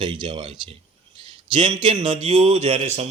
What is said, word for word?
થઈ જવાય છે. જેમ કે નદીઓ જ્યારે